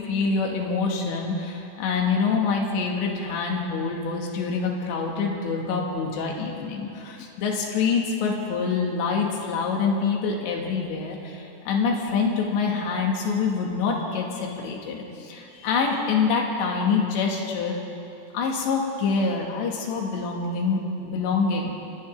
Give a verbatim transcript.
feel your emotion. And you know, my favorite handhold was during a crowded Durga Puja evening. The streets were full, lights loud, and people everywhere. And my friend took my hand so we would not get separated. And in that tiny gesture, I saw care, I saw belonging, belonging.